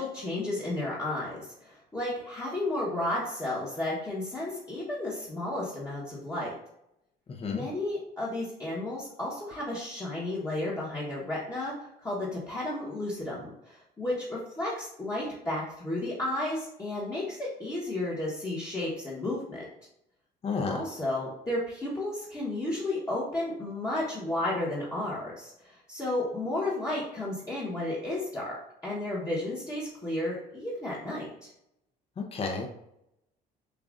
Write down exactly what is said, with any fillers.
changes in their eyes, like having more rod cells that can sense even the smallest amounts of light. Hmm. Many of these animals also have a shiny layer behind their retina called the tapetum lucidum, which reflects light back through the eyes and makes it easier to see shapes and movement. Oh, Also, their pupils can usually open much wider than ours, so more light comes in when it is dark, and their vision stays clear even at night. okay.